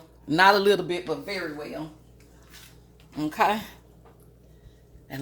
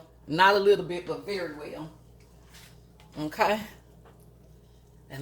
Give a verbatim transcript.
Not a little bit, but very well. Okay.